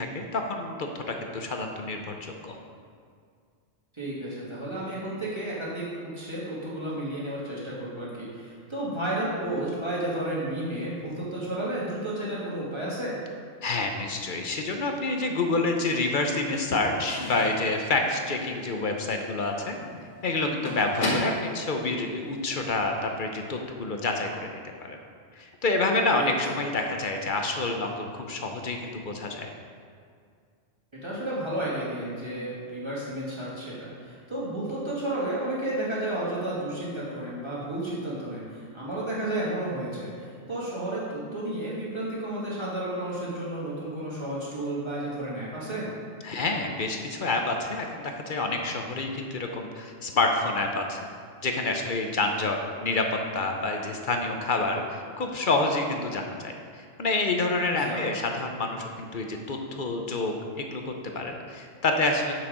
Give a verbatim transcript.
থাকে তখন তথ্যটা কিন্তু সাধারণত নির্ভরযোগ্য। ঠিক আছে। তাহলে আমি এখন থেকে একাধিক উৎসে তথ্যগুলো মিলিয়ে নেওয়ার চেষ্টা করব আরকি। তো ভাইরাল পোস্ট বা এই যে ধরেন মিমে ভুল তথ্য ছড়ালে দ্রুত চেনার কোনো উপায় আছে? হ্যাঁ, নিশ্চয়ই। সেজন্য আপনি এই যে Google এর যে রিভার্স ইমেজ সার্চ বা এই যে ফ্যাক্ট চেকিং যে ওয়েবসাইট গুলো আছে, এগুলো কিন্তু ব্যবহার করে আপনি ছবির উৎসটা তারপরে যে তথ্যগুলো যাচাই করে নিতে পারেন। তো এভাবে না অনেক ওকে। সময় দেখা যায় যে আসল নকল খুব সহজেই কিন্তু বোঝা যায়। এটা আসলে ভালো আইডিয়া দিলেন যে রিভার্স ইমেজ সার্চ সেটা। তো ভুল তথ্য ছড়ালে অনেকে দেখা যায় অযথা দুশ্চিন্তা করেন বা ভুল সিদ্ধান্ত নেন। আমারও দেখা যায় এমনও হয়েছে। তো শহরের তথ্য নিয়ে বিভ্রান্তি কমাতে সাধারণ মানুষের জন্য নতুন কোনো সহজ টুল বা এই যে ধরেন অ্যাপ আছে? হ্যাঁ, বেশ কিছু অ্যাপ আছে। এখন দেখা যায় অনেক শহরেই কিন্তু এরকম স্মার্টফোন অ্যাপ আছে। যেখানে আসলে এই যানজট, নিরাপত্তা বা এই যে স্থানীয় খাবার খুব সহজেই কিন্তু জানা যায়। মানে এই ধরনের আচ্ছা। অ্যাপে সাধারণ মানুষও কিন্তু এই যে তথ্য যোগ এগুলো করতে পারেন। তাতে আসলে